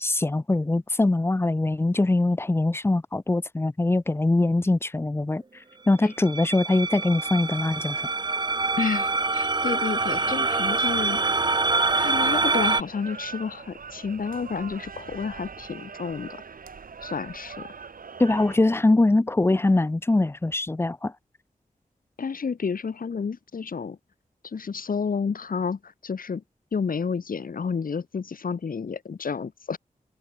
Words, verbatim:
咸或者说这么辣的原因，就是因为它延上了好多层，然后又给它腌进去了那个味儿，然后它煮的时候，它又再给你放一个辣椒粉。对对对，这个反正就是他要不然好像就吃的很清淡，要不然就是口味还挺重的，算是。对吧？我觉得韩国人的口味还蛮重的，说实在话。但是比如说他们那种就是搜笼汤，就是又没有盐，然后你就自己放点盐这样子。